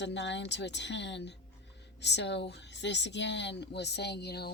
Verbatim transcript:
a nine to a ten. So this again was saying, you know,